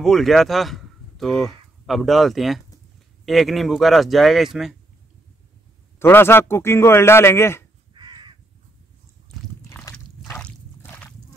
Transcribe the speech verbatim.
भूल गया था तो अब डालते हैं। एक नींबू का रस जाएगा इसमें। थोड़ा सा कुकिंग ऑयल डालेंगे।